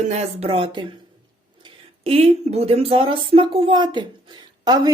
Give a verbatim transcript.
майонез брати. І будемо зараз смакувати. А ви